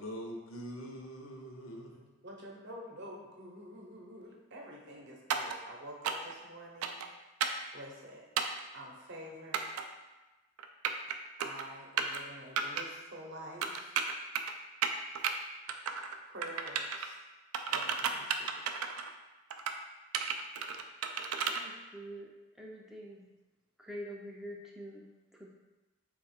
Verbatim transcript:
No good. What you know, no good. Everything is good. I woke up this morning. Listen, I'm favored. I am living a blissful life. Prayers. Everything's great over here too.